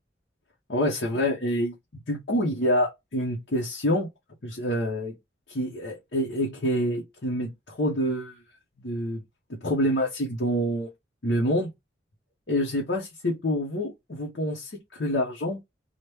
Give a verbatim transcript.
Ouais, c'est vrai. Et du coup, il y a une question euh, qui, et, et qui, qui met trop de, de, de problématiques dans le monde. Et je ne sais pas si c'est pour vous, vous pensez que l'argent